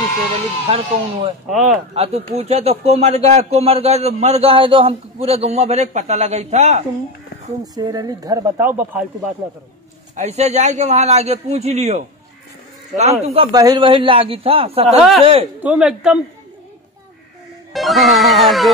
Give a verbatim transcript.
घर कौन हुए? हाँ तू पूछे तो को मर गए को मर गए तो मर गए तो हम पूरे गौवा भरे पता लगाई था। तुम तुम शेर अली घर बताओ, फालतू बात ना करो। ऐसे जाए के वहाँ आगे पूछ लियो। काम तुमका बहिर बहिर लागी था सकल से। तुम एकदम